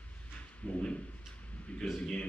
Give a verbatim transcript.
moment, because again,